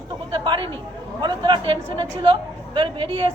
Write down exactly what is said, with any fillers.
করতে পারিনি, ফলে তারা টেনশনে ছিল। বেরিয়ে